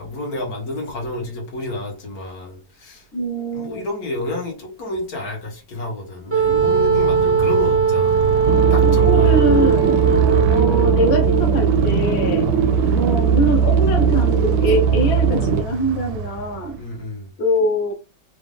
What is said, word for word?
물론 내가 만드는 과정을 직접 보진 않았지만 음... 뭐 이런 게 영향이 조금 있지 않을까 싶긴 하거든. 근데 행복느끼 만들면 그런 건 없잖아. 딱 정말 어, 내가 생각할 때 어, 물론 억울한 사람도 에이아이가 진행을 한다면 음, 음. 또